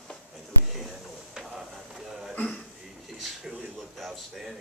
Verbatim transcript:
and who can. Uh, and, uh, he, he's really looked outstanding.